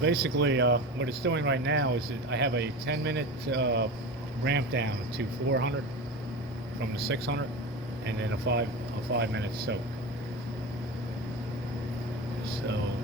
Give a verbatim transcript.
Basically, uh, what it's doing right now is that I have a ten minute uh, ramp down to four hundred from the six hundred, and then a five a five minute soak. So